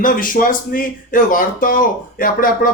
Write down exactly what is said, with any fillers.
વિશ્વાસની એ વાર્તાઓ એ આપણે આપણા